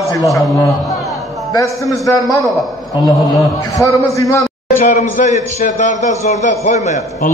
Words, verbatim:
Allah Allah. Destimiz derman ola. Allah Allah. Küfarımız iman carımıza yetişe darda zorda koymaya.